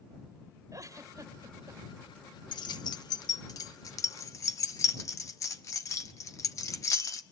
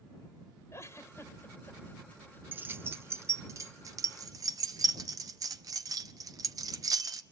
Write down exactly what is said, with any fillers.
(no speech)